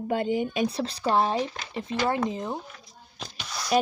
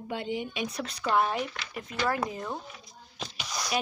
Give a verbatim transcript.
button and subscribe if you are new.